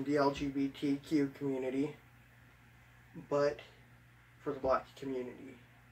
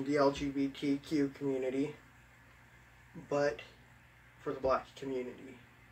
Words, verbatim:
the L G B T Q community, but for the black community.